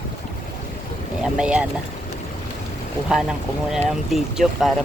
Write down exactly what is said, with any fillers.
Maya maya na. Kuhanan ko muna ng video para